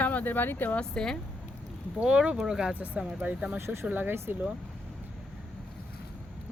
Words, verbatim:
আমাদের বাড়িতেও আছে, বড় বড় গাছ আছে আমার বাড়িতে, আমার শ্বশুর লাগাইছিল।